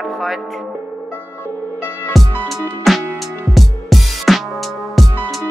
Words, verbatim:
prod.